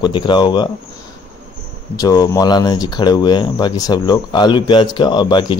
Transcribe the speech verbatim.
को दिख रहा होगा जो मौलाना जी खड़े हुए हैं, बाकी सब लोग आलू प्याज का और बाकी